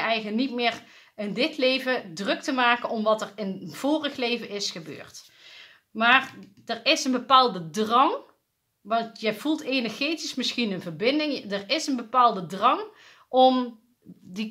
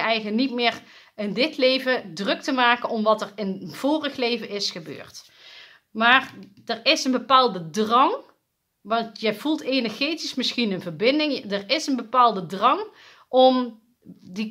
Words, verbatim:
eigen niet meer in dit leven druk te maken om wat er in het vorig leven is gebeurd. Maar er is een bepaalde drang, want je voelt energetisch misschien een verbinding. Er is een bepaalde drang om die